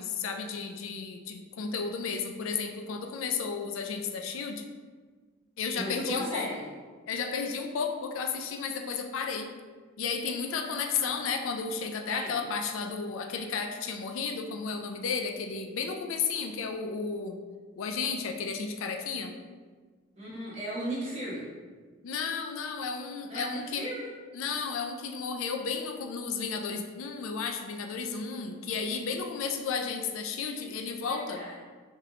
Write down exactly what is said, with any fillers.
sabe, de, de, de conteúdo mesmo. Por exemplo, quando começou os Agentes da Shield, eu já perdi um pouco. Eu já perdi um pouco porque eu assisti, mas depois eu parei. E aí tem muita conexão, né? Quando chega até aquela parte lá do... Aquele cara que tinha morrido, como é o nome dele? Aquele... Bem no comecinho, que é o, o, o agente, aquele agente carequinha. Hum, é o Nick Fury. Não, não, é um... É um que... Não, é um que morreu bem no, nos Vingadores um, eu acho, Vingadores um. Que aí, bem no começo do Agentes da Shield, ele volta...